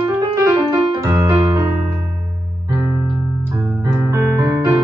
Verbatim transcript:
(no speech)